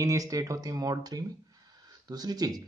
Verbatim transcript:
इन state होती है mode three में। दूसरी चीज